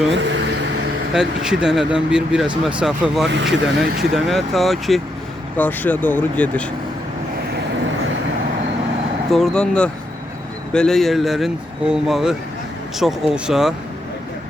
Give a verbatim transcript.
Hər iki dənədən bir biraz məsafə var, iki dənə, iki dənə ta ki qarşıya doğru gedir. Doğrudan da belə yerlərin olmağı çox olsa,